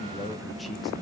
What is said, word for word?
blow up your cheeks